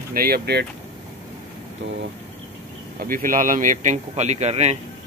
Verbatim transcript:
नई अपडेट। तो अभी फ़िलहाल हम एक टैंक को खाली कर रहे हैं।